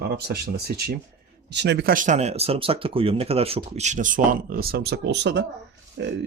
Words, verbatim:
Arap saçlarını seçeyim. İçine birkaç tane sarımsak da koyuyorum. Ne kadar çok içine soğan, sarımsak olsa da